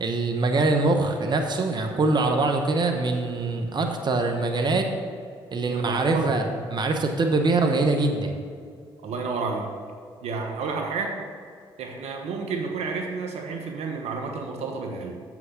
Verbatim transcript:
المجال المخ نفسه يعني كله على بعضه كده من اكتر المجالات اللي المعرفه معرفه الطب بيها قليله جدا. الله ينور عليك. يعني اقول لك على حاجه، احنا ممكن نكون عرفنا سبعين في المية من المعلومات المرتبطه بالقلب،